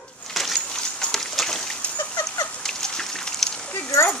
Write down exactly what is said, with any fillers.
Good girl.